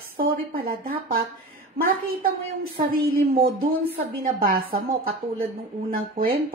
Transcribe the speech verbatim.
story pala, dapat makita mo yung sarili mo dun sa binabasa mo, katulad ng unang kwento.